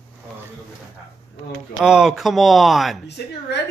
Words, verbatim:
Oh, let me go get my hat. Oh, God. Oh, come on. You said you're ready.